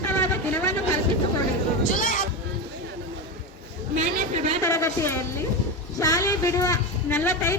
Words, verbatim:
గుణವನ್ನು ಕಲ್ಪಿಸಿಕೊಂಡಿತು. ಮೇನೆ February ತರಗತಿಯಲ್ಲಿ ಶಾಲೆ ಬಿಡುವ ನಲವತ್ತೈದು